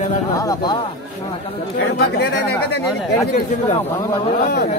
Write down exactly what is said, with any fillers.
दे